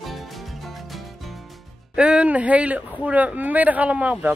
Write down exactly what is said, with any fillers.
Een hele goede middag allemaal.